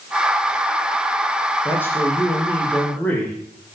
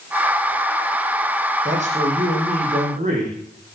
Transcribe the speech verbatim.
That's where you and me don't agree.